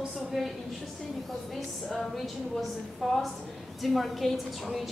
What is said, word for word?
Also very interesting because this uh, region was the first demarcated region